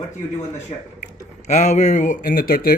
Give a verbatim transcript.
What do you do on the ship? Uh, we're in the tortilla.